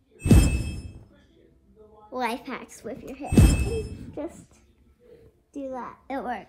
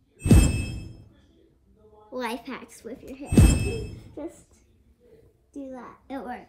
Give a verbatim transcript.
life hacks with your hair. Just do that. It works.